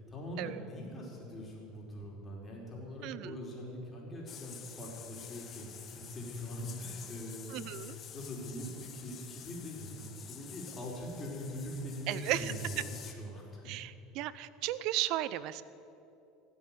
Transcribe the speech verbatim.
Tam olarak Evet. neyi kastediyorsun bu durumdan? Yani tam Hı olarak bu hı. özellik hangi açıdan farklılaşıyor ki seni şu an, eee, Hı hı. nasıl diyeyim, ki kibir değil, kibir değil, alçak gönüllülük dediğimiz Evet. şeyi anlatıyorsun şu an. Ya, çünkü şöyle mes